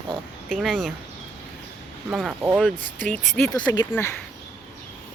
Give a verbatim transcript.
Oh, tingnan nyo. Mga old streets dito sa gitna.